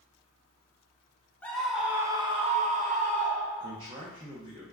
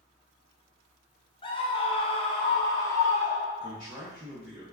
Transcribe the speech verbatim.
Contraction of the